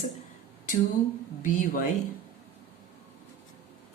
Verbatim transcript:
two b y